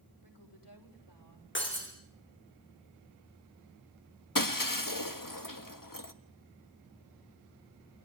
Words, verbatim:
Sprinkle the dough with the flour.